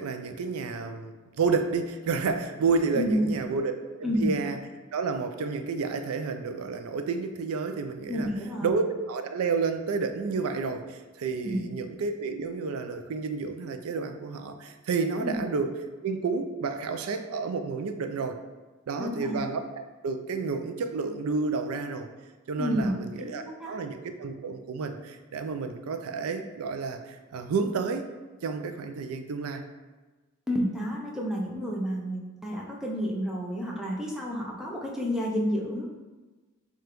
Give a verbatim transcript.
là những cái nhà vô địch đi, gọi là vui thì là những nhà vô địch Olympia. Đó là một trong những cái giải thể hình được gọi là nổi tiếng nhất thế giới, thì mình nghĩ là đối với họ đã leo lên tới đỉnh như vậy rồi thì những cái việc giống như là lời khuyên dinh dưỡng hay là chế độ ăn của họ thì nó đã được nghiên cứu và khảo sát ở một ngưỡng nhất định rồi đó, thì và nó đạt được cái ngưỡng chất lượng đưa đầu ra rồi, cho nên là mình nghĩ là đó là những cái phần tượng của mình để mà mình có thể gọi là uh, hướng tới trong cái khoảng thời gian tương lai. Đó, nói chung là những người mà người ta đã có kinh nghiệm rồi, hoặc là phía sau họ có một cái chuyên gia dinh dưỡng